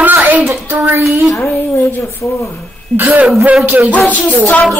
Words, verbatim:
I'm not Agent three. I'm Agent four. Good work, Agent four. What she's talking